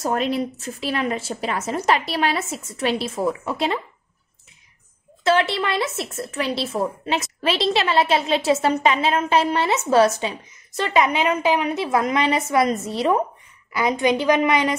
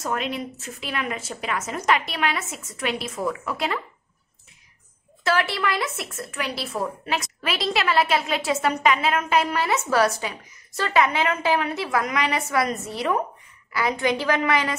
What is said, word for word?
Sorry నేను fifteen hundred చెప్పి రాశాను. Thirty minus six twenty four ఓకేనా. Thirty minus six twenty four. Next waiting time ఎలా calculate చేస్తాం? Turn around time minus burst time. So turn around time అనేది one minus one zero and twenty one minus